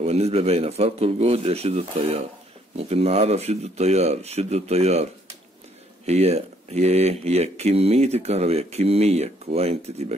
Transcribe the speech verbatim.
والنسبة باينة. فرق الجهد إلى شدة التيار. ممكن نعرف شدة التيار. شدة التيار هي هي ايه؟ هي كمية الكهربية، كمية كوانتيتي، يبقى